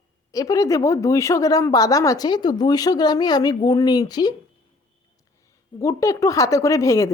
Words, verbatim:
এরপরে দেব দুইশো গ্রাম বাদাম আছে, তো দুইশো গ্রামই আমি গুড় নিয়েছি। গুড়টা একটু হাতে করে ভেঙে দেব।